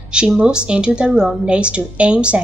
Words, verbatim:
She moves into the room next to Aim's